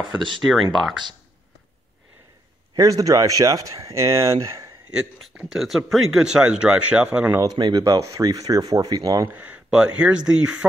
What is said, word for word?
for the steering box. Here's the drive shaft, and it, it's a pretty good sized drive shaft. I don't know, it's maybe about three, three or four feet long. But here's the front